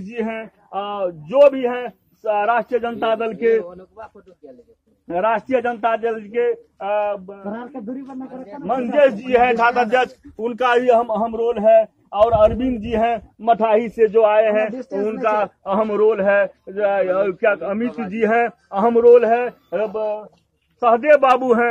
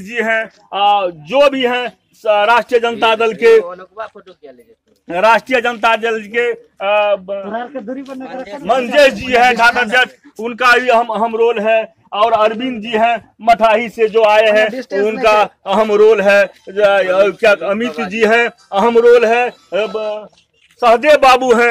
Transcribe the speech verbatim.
जी हैं, जो भी हैं राष्ट्रीय जनता दल के राष्ट्रीय जनता दल के मंजेश जी है छात्र अध्यक्ष, उनका भी अहम अहम रोल है। और अरविंद जी हैं मठाही से जो आए हैं, उनका अहम रोल है। क्या अमित जी हैं, अहम रोल है। सहदेव बाबू हैं।